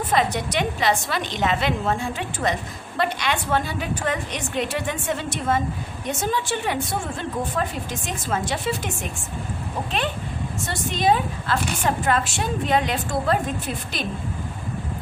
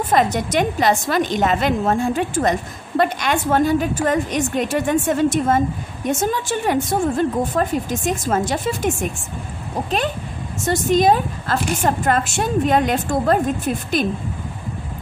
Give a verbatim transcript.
five ten plus one eleven, one hundred twelve. But as one hundred twelve is greater than seventy-one, yes or no children? So we will go for fifty-six, one ja fifty-six. Okay. So see here, after subtraction we are left over with fifteen.